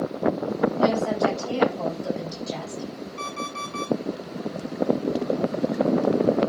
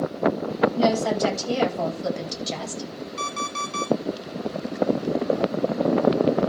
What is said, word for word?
No subject here for flippant jest.